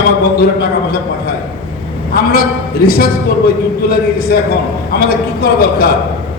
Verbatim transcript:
আমার বন্ধুরা টাকা পয়সা পাঠায়। আমরা রিসার্চ করবো, যুদ্ধ লেগে গেছে, এখন আমাদের কি করা দরকার?